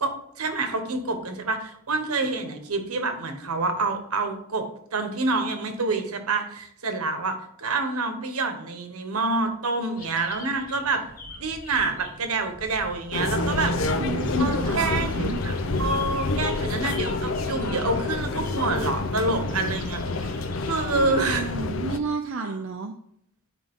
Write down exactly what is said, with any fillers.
กบใช่ไหมเขากินกบกันใช่ปะอ้วนเคยเห็นในคลิปที่แบบเหมือนเขาว่าเอาเอากบตอนที่น้องยังไม่ตุยใช่ปะเสร็จแล้วอ่ะก็เอาน้องไปหย่อนในในหม้อต้มอย่างเงี้ยแล้วนางก็แบบดิ้นอ่ะแบบกระเดวกระเดวอย่างเงี้ยแล้วก็แบบเออแกล้งแกล้งอยู่นั่นน่ะเดี๋ยวก็จุ่มเดี๋ยวเอาขึ้นแล้วก็หัวหลอกตลกอะไรเงี้ยคือไม่น่าทำเนาะ